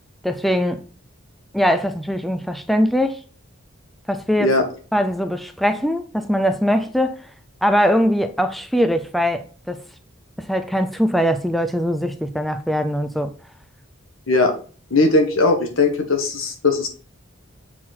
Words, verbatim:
Deswegen, ja, ist das natürlich irgendwie verständlich, was wir jetzt Ja, quasi so besprechen, dass man das möchte, aber irgendwie auch schwierig, weil das ist halt kein Zufall, dass die Leute so süchtig danach werden und so. ja. Nee, denke ich auch. Ich denke, dass es, dass es